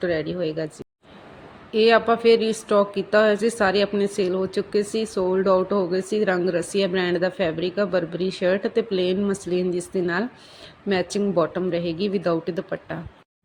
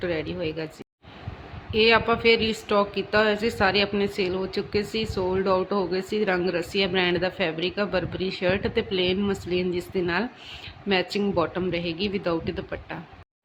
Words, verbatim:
Ready ਹੋਏਗਾ ਜੀ। ਇਹ ਆਪਾਂ ਫਿਰ ਰੀਸਟਾਕ ਕੀਤਾ ਹੋਇਆ ਸੀ, ਸਾਰੇ ਆਪਣੇ ਸੇਲ ਹੋ ਚੁੱਕੇ ਸੀ, ਸੋਲਡ ਆਊਟ ਹੋ ਗਏ ਸੀ। ਰੰਗ ਰਸੀਆ ਬ੍ਰਾਂਡ ਦਾ ਫੈਬਰਿਕ ਆ, ਬਰਬਰੀ ਸ਼ਰਟ ਤੇ ਪਲੇਨ ਮਸਲੀਨ ਜਿਸ ਦੇ ਨਾਲ ਮੈਚਿੰਗ ਬਾਟਮ ਰਹੇਗੀ ਵਿਦਆਊਟ ਦੁਪੱਟਾ।